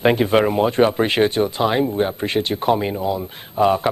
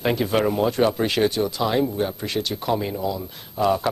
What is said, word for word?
Thank you very much. We appreciate your time. We appreciate you coming on uh,